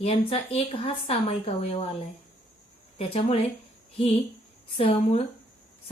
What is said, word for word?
यांचा एक हा सामायिक अवयव आलाय, त्याच्यामुळे ही सहमूळ